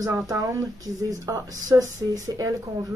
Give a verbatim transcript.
entendre, qui se disent « Ah, ça, c'est elle qu'on veut ».